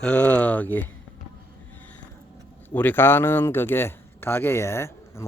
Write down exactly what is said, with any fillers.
여기 우리 가는 그게 가게에